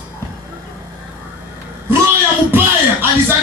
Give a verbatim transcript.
Roho ya mbaya alizaliwa